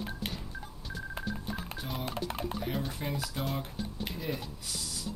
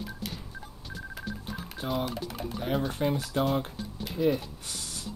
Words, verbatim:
Dog. Did I ever finish dog? Yeah.